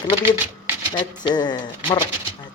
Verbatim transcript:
الابيض مات مرة